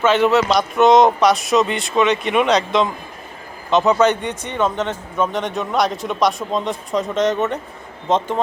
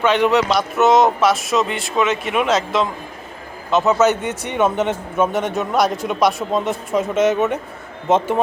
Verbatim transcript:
Price হবে মাত্র পাঁচশো বিশ করে কিনুন, একদম অফার প্রাইস দিয়েছি রমজানের রমজানের জন্য। আগে ছিল পাঁচশো পঞ্চাশ ছয়শো টাকা করে, বর্তমানে